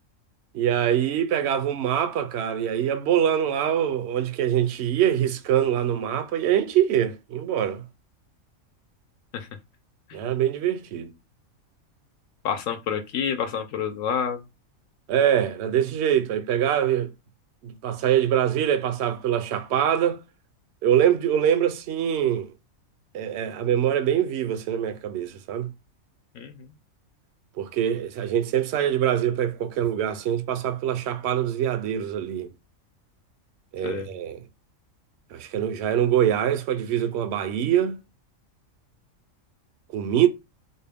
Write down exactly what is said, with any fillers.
E aí pegava um mapa, cara, e aí ia bolando lá o- onde que a gente ia, riscando lá no mapa, e a gente ia, ia embora. Era bem divertido. Passando por aqui, passando por outro lado. É, era desse jeito. Aí pegava, saía de Brasília, aí passava pela Chapada. Eu lembro, de- eu lembro assim, é, é, a memória é bem viva assim na minha cabeça, sabe? Uhum. Porque a gente sempre saía de Brasília para qualquer lugar, assim, a gente passava pela Chapada dos Veadeiros ali. Sei. Acho que era no- já era no Goiás, com a divisa com a Bahia, com Minas.